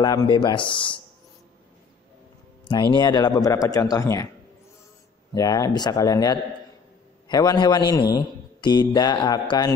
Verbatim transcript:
alam bebas. Nah, ini adalah beberapa contohnya. Ya, bisa kalian lihat hewan-hewan ini tidak akan